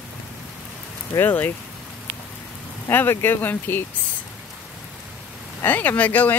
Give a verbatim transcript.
Really. Have a good one, peeps. I think I'm gonna go in.